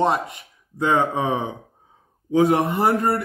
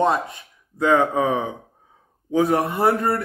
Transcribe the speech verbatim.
watch that uh, was one hundred